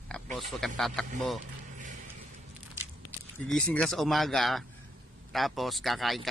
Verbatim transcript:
Tapos huwag kang tatakbo. Gigising ka sa umaga, tapos kakain ka